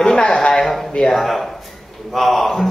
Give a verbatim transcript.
นี่มากับใครครับเบียร์คุณพ่อ